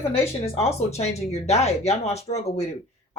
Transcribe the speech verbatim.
Definition is also changing your diet. Y'all know I struggle with it.